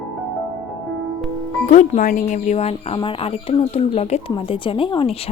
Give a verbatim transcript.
good morning everyone, আমার আরেকটা নতুন ব্লগে তোমাদের জানাই অনেক